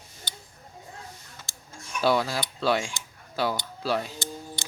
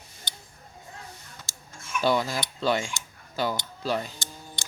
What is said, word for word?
ต่อนะครับปล่อยต่อปล่อย